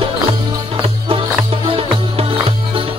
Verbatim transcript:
(no speech)